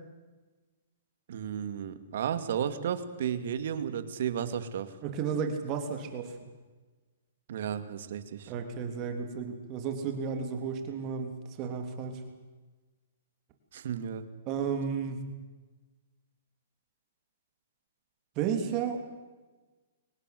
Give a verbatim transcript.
Mm, A. Sauerstoff, B. Helium oder C. Wasserstoff? Okay, dann sage ich Wasserstoff. Ja, ist richtig. Okay, sehr gut, sehr gut. Weil sonst würden wir alle so hohe Stimmen haben. Das wäre halt falsch. Ja. Ähm, welcher